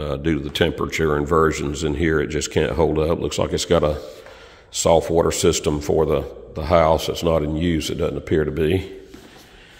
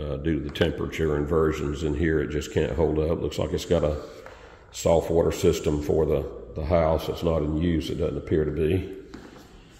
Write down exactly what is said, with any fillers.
uh, due to the temperature inversions in here. It just can't hold up. Looks like it's got a soft water system for the, the house. It's not in use, it doesn't appear to be.